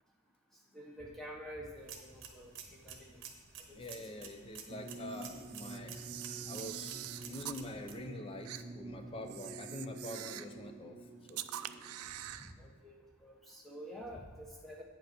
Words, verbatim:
Still, the camera is there. You know, so we continue. Yeah, yeah, yeah. It is like uh, my I was using my ring light with my power bank. I think my power bank just went off. So Okay, no So yeah, just uh,